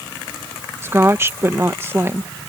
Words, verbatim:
Scotched but not slain.